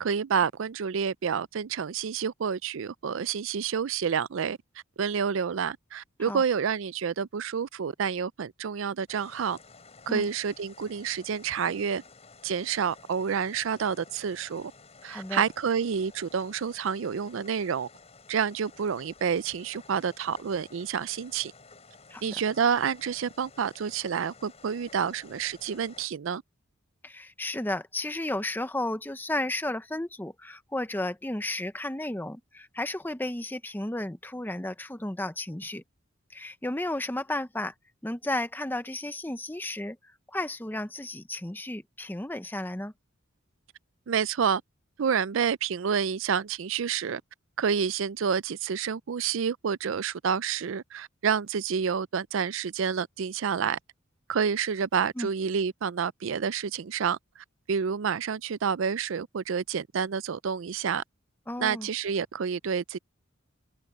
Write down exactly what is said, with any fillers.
可以把关注列表分成信息获取和信息休息两类，轮流浏览。如果好，有让你觉得不舒服但又很重要的账号，可以嗯，设定固定时间查阅，减少偶然刷到的次数。好的，还可以主动收藏有用的内容，这样就不容易被情绪化的讨论影响心情。好的，你觉得按这些方法做起来，会不会遇到什么实际问题呢？是的。其实有时候就算设了分组或者定时看内容，还是会被一些评论突然的触动到情绪。有没有什么办法能在看到这些信息时，快速让自己情绪平稳下来呢？没错，突然被评论影响情绪时，可以先做几次深呼吸，或者数到十，让自己有短暂时间冷静下来。可以试着把嗯，注意力放到别的事情上，比如马上去倒杯水，或者简单的走动一下。那哦，其实也可以对自己